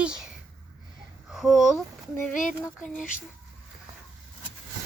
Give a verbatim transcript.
Голуб, не видно, звісно.